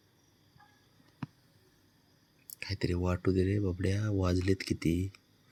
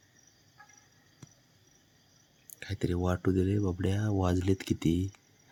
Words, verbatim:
काहीतरी वाटू दे रे बाबड्या, वाजलेत किती?